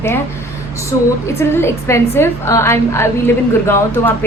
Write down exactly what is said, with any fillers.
हैं. So it's a little expensive. Uh, I'm uh, we live in Gurgaon, तो वहाँ पे